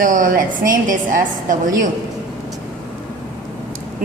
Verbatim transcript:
So let's name this as W.